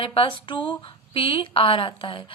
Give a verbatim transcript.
हमारे पास to P R आता है।